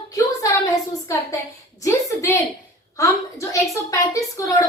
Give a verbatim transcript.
क्यों सारा महसूस करते हैं? जिस दिन हम जो एक सौ पैंतीस करोड़